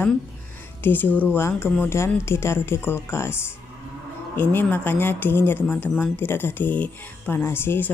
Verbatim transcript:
di suhu ruang kemudian ditaruh di kulkas. Ini makanya dingin ya teman-teman, tidak usah dipanasi.